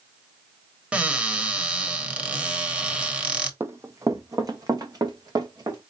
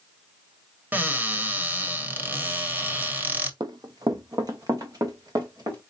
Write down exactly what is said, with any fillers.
(no speech)